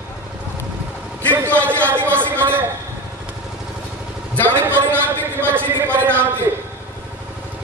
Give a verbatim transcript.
କିନ୍ତୁ ଆଜି ଆଦିବାସୀ ମାନେ ଜାଣି ପାରୁନାହାନ୍ତି କିମ୍ବା ଚିହ୍ନି ପାରୁନାହାନ୍ତି